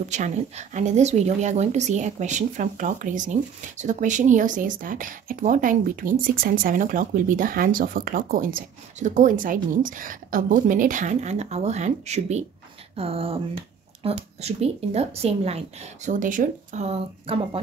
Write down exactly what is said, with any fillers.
channel, and in this video we are going to see a question from clock reasoning. So the question here says that at what time between six and seven o'clock will be the hands of a clock coincide. So the coincide means uh, both minute hand and the hour hand should be um, uh, should be in the same line, so they should uh, come upon